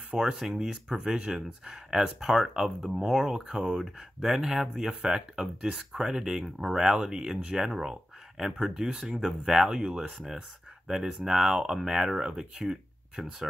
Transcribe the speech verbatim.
enforcing these provisions as part of the moral code then have the effect of discrediting morality in general and producing the valuelessness that is now a matter of acute concern.